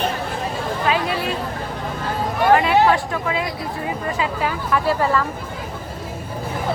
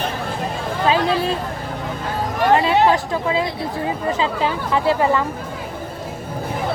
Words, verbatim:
Finally অনেক কষ্ট করে খিচুড়ি প্রসাদটা হাতে পেলাম।